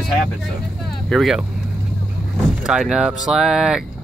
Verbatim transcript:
Happened, so. Here we go. Tighten up slack.